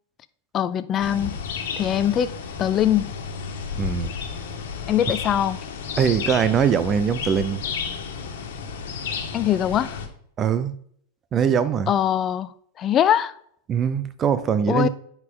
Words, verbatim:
Ở Việt Nam thì em thích Tờ Linh. Ừ. Anh biết tại sao không? Ê, có ai nói giọng em giống Tờ Linh? Anh thấy giống á? Ừ, anh thấy giống mà. Ờ, thế á? Ừ, có một phần gì Ôi, đó.